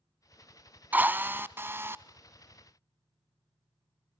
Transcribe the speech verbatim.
(no speech)